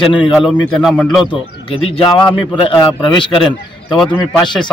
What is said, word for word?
त्याने निघालो. मी त्यांना म्हटलं होतो कधी जेव्हा मी प्र प्रवेश करेन तेव्हा तुम्ही पाचशे